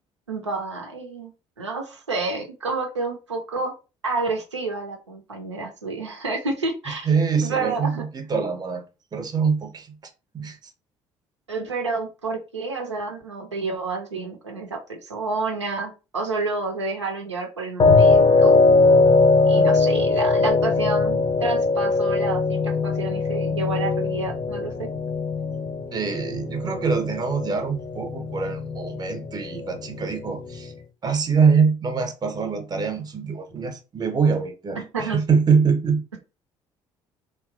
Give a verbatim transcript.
Vaya, no sé, como que un poco agresiva la compañera suya. Sí, se le fue un Pero, poquito a la mano, pero solo un poquito. pero, ¿por qué? O sea, ¿no te llevabas bien con esa persona? ¿O solo se dejaron llevar por el momento? Y no sé, la, la actuación traspasó la simple actuación y se llevó a la realidad, no lo sé. Eh, yo creo que los dejamos llevar un poco por el momento y la chica dijo, ah, sí, Daniel, no me has pasado la tarea en los últimos días, me voy a vengar.